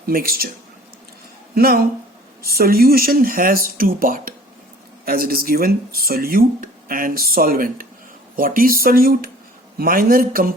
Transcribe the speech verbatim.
mixture. Now solution has two parts, as it is given solute and solvent. What is solute? Minor component